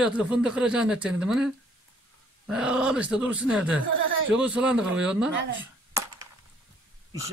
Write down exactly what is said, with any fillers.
Yatırı fındık kıracaksın edeceksin değil mi? Al işte dursun evde. Çok sulandı kırıyor ondan.